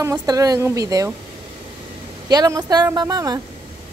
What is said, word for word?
Voy a mostrar en un video. ¿Ya lo mostraron, mamá?